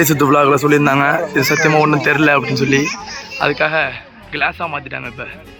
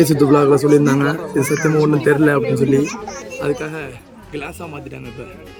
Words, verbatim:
சுத்து விழாவில் சொல்லியிருந்தாங்க இது சத்தியமாக ஒன்றும் தெரில அப்படின்னு சொல்லி அதுக்காக கிளாஸாக மாற்றிட்டாங்க இப்போ